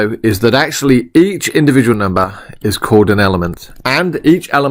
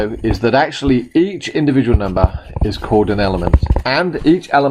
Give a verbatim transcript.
is that actually each individual number is called an element, and each element